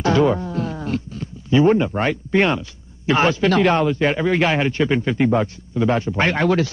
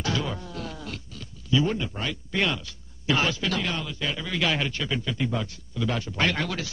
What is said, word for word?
the uh, door. You wouldn't have, right? Be honest. It cost fifty dollars. Uh, no. Every guy had to chip in fifty bucks for the bachelor party. I, I would have